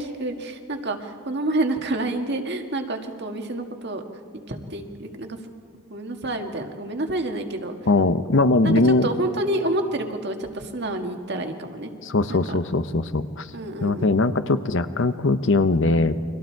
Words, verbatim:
聞く、なんかこの前なんか ライン でなんかちょっとお店のことを言っちゃって、なんかごめんなさいみたいな、ごめんなさいじゃないけど、うん、まあまあ、なんかちょっと本当に思ってることをちょっと素直に言ったらいいかもね。そうそうそうそうそうそう。すみません、なんかちょっと若干空気読んで、